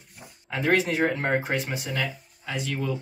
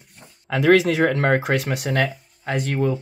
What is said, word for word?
And the reason he's written Merry Christmas in it, as you will